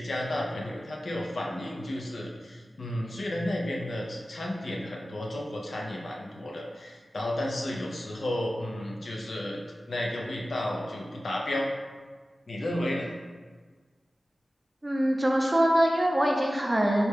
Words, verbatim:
加拿大朋友，他给我反映就是，嗯，虽然那边的餐点很多，中国餐也蛮多的，然后但是有时候，嗯，就是那个味道就不达标，你认为呢？嗯，怎么说呢？因为我已经很